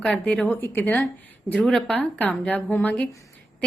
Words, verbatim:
ਕਰਦੇ ਰਹੋ, ਇੱਕ ਦਿਨ ਜ਼ਰੂਰ ਆਪਾਂ ਕਾਮਯਾਬ ਹੋਵਾਂਗੇ।